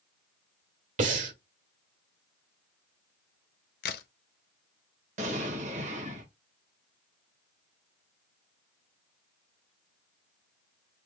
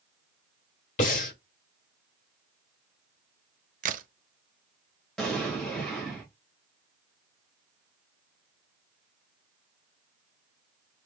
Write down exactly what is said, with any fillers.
(no speech)